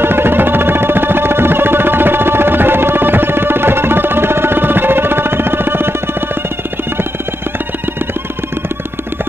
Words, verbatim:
(no speech)